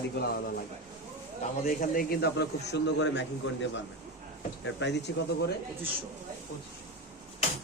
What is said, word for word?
এগুলো আলাদা লাগায়। আমাদের এখান থেকে কিন্তু আপনারা খুব সুন্দর করে মেকিং করে নিতে পারবেন। এর প্রাইস দিচ্ছি কত করে? পঁচিশশো।